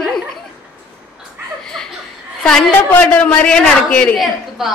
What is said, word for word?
சண்டை போடுற மாதிரியே நடக்கேடி.